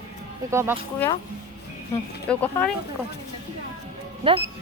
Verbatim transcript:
이거 맞고요. 응, 이거 할인권. 네?